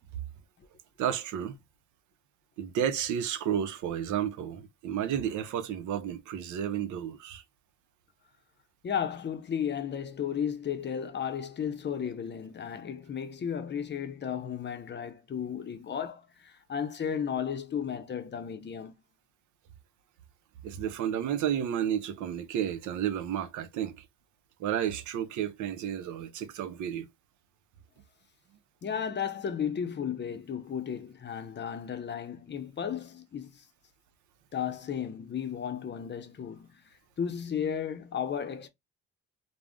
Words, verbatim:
That's true. The Dead Sea Scrolls, for example, imagine the effort involved in preserving those. Yeah, absolutely. And the stories they tell are still so relevant, and it makes you appreciate the human drive to record and share knowledge to method the medium. It's the fundamental human need to communicate and leave a mark, I think. Whether it's through cave paintings or a TikTok video. Yeah, that's a beautiful way to put it, and the underlying impulse is the same. We want to understood to share our experience